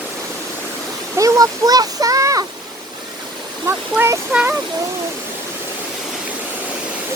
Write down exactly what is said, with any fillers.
Uy, wag puwersa! Magpuwersa!